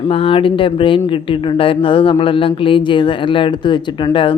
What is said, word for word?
ആടിൻ്റെ ബ്രെയിൻ കിട്ടിയിട്ടുണ്ടായിരുന്നു. അത് നമ്മളെല്ലാം ക്ലീൻ ചെയ്ത് എല്ലാം എടുത്ത് വെച്ചിട്ടുണ്ട്. അത്